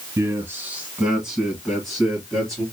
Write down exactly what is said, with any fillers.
Yes, that's it. That's it. That's